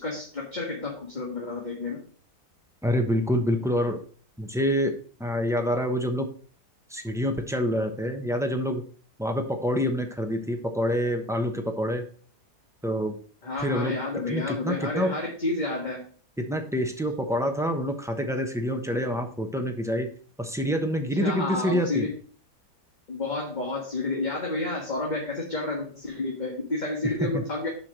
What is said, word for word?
उसका स्ट्रक्चर कितना खूबसूरत लग रहा था देखने में। अरे बिल्कुल बिल्कुल। और मुझे आ, याद आ रहा है वो जब लोग सीढ़ियों पे चल रहे थे, याद है जब लोग वहाँ पे पकौड़ी हमने खरीदी थी, पकौड़े, आलू के पकौड़े। तो हाँ फिर हम हाँ, लोग याद है कितने भैया, कितना मुझे हर कितना हर एक चीज याद है। कितना टेस्टी वो पकौड़ा था। हम लोग खाते खाते सीढ़ियों पे चढ़े, वहाँ फोटो हमने खिंचाई। और सीढ़ियाँ तुमने गिरी थी, हाँ कितनी हाँ, वो सीढ़ियाँ थी। सीढ़ी बहुत बहुत सीढ़ी याद है भैया, सौरभ भैया कैसे चढ़ रहे थे सीढ़ी पे, इतनी सारी सीढ़ी थी, वो थक गए।